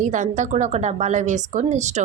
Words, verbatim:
ఇదంతా కూడా ఒక డబ్బాలో వేసుకొని స్టోర్